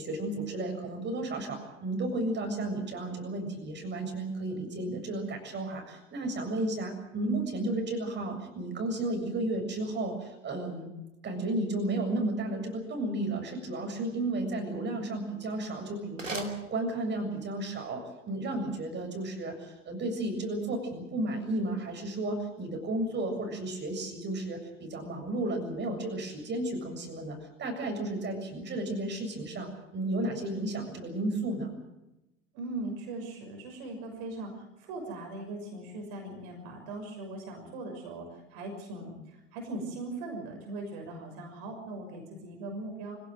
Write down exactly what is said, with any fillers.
学生组织类，可能多多少少，嗯，都会遇到像你这样这个问题，也是完全可以理解你的这个感受哈。那想问一下，嗯，目前就是这个号你更新了一个月之后，嗯，感觉你就没有那么大的这个动力了，是主要是因为在流量上比较少，就比如说观看量比较少，嗯，让你觉得就是呃对自己这个作品不满意吗？还是说你的工作或者是学习就是比较忙碌了，你没有这个时间去更新了呢？大概就是在停滞的这件事情上，嗯，有哪些影响的这个因素呢？嗯，确实，这是一个非常复杂的一个情绪在里面吧。当时我想做的时候，还挺还挺兴奋的，就会觉得好像好，那我给自己一个目标，